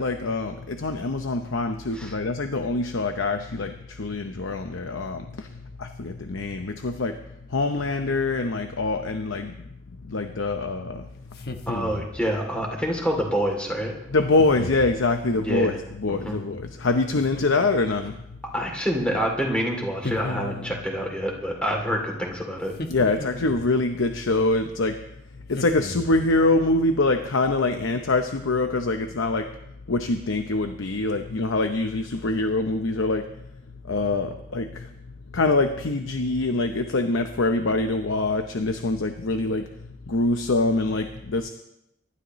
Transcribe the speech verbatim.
Like, um, it's on Amazon Prime too, cause like that's like the only show like I actually like truly enjoy on there. Um, I forget the name. It's with like Homelander and like all and like like the. Uh, oh yeah, uh, I think it's called The Boys, right? The Boys, yeah, exactly. The yeah. Boys, the Boys, the Boys. Have you tuned into that or not? Actually, I've been meaning to watch it. I haven't checked it out yet, but I've heard good things about it. Yeah, it's actually a really good show. It's like it's like a superhero movie, but like kind of like anti-superhero, because like it's not like what you think it would be. Like, you know how like usually superhero movies are like uh like kind of like P G and like it's like meant for everybody to watch, and this one's like really like gruesome and like this